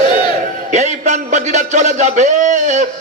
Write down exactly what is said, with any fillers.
এই প্রাণ পাখিটা চলে যাবে।